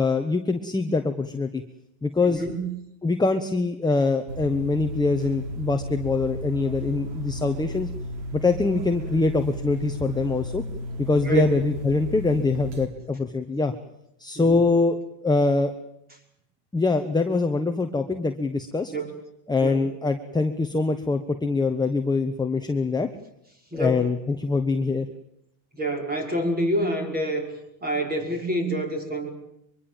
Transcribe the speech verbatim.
uh, you can seek that opportunity, because we can't see uh, uh, many players in basketball or any other in the South Asians. But I think we can create opportunities for them also, because they are very talented and they have that opportunity. Yeah. So uh, yeah, that was a wonderful topic that we discussed, Yep. and I thank you so much for putting your valuable information in that, Yep. and thank you for being here. Yeah. Nice talking to you, and uh, I definitely enjoyed this conversation.